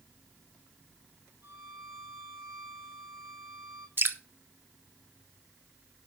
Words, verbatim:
(no speech)